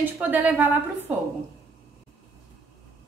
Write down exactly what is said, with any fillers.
gente poder levar lá pro fogo.